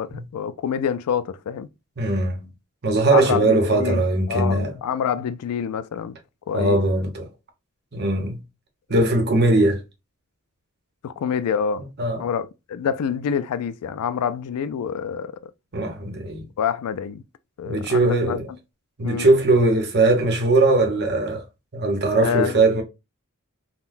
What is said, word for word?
هو كوميديان شاطر، فاهم. مم. ما ظهرش عمرو عبد بقاله فترة الجليل، اه يمكن. عمرو عبد الجليل مثلا اه كويس. برضه. مم. ده في الكوميديا. في الكوميديا اه اه. عمرو، ده في الجيل الحديث يعني عمرو عبد الجليل و... أحمد عيد. واحمد عيد. آه، بتشوف عندك مثلا. مم. بتشوف له إفيهات مشهورة ولا ولا تعرف له آه، إفيهات؟